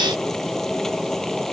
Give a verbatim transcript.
(no speech)